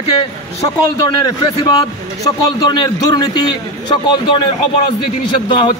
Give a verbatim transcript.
সকল ধরনের ফেসিবাদ, সকল ধরনের দুর্নীতি, সকল ধরনের অপরাজনীতি নিষেধ দেওয়া হচ্ছে।